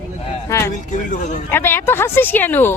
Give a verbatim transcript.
এত হাসিস কেন?